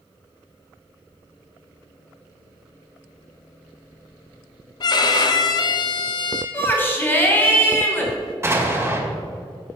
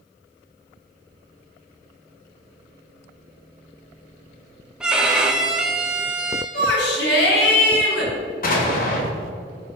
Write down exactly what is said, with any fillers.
For shame!